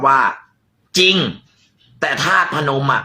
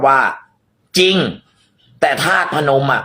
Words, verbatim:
ว่าจริงแต่ธาตุพนมอ่ะ